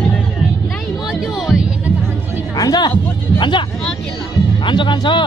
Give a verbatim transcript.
हान्छ हान्छ हान्छ कान्छ